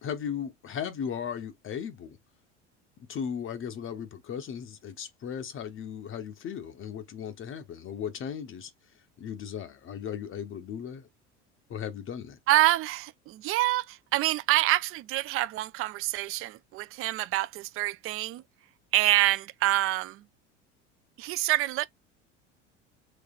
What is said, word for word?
have you have you or are you able to, I guess, without repercussions, express how you how you feel and what you want to happen or what changes you desire? Are you are you able to do that, or have you done that? Um, yeah. I mean, I actually did have one conversation with him about this very thing, and um, he started looking